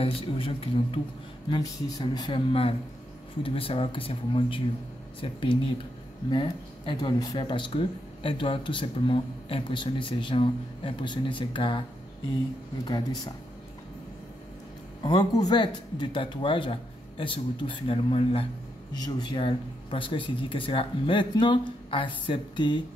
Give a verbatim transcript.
aux gens qui l'entourent, même si ça lui fait mal. Vous devez savoir que c'est vraiment dur, c'est pénible, mais elle doit le faire parce que elle doit tout simplement impressionner ces gens, impressionner ces gars et regarder ça. Recouverte de tatouages, elle se retrouve finalement là, joviale, parce qu'elle s'est dit qu'elle sera maintenant acceptée